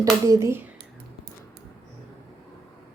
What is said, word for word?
এটা দিয়ে দিই।